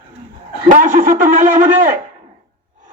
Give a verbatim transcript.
बावीसशे सत्तर न्यायालयामध्ये